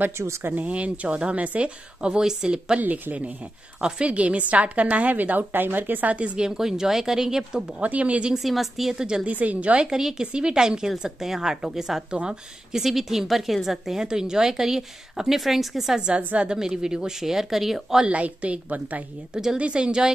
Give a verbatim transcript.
Slipper choose करने हैं इन चौदह में से और वो इस स्लिप पर लिख लेने हैं और फिर गेम स्टार्ट करना है। विदाउट टाइमर के साथ इस गेम को एंजॉय करेंगे तो बहुत ही अमेजिंग सी मस्ती है, तो जल्दी से एंजॉय करिए। किसी भी टाइम खेल सकते हैं हार्टों के साथ, तो हम किसी भी थीम पर खेल सकते हैं, तो एंजॉय करिए। अपने फ्रेंड्स के साथ ज्यादा से ज्यादा मेरी वीडियो को शेयर करिए और लाइक तो एक बनता ही है, तो जल्दी से एंजॉय